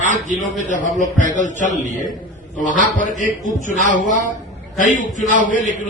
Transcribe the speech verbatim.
पांच जिलों में जब हम लोग पैदल चल लिए तो वहां पर एक उपचुनाव हुआ, कई उपचुनाव हुए, लेकिन